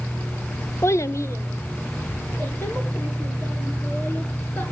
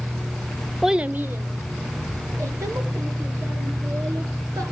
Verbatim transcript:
Hola amigos, estamos presentando el